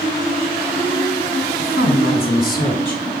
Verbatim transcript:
Finalizing search.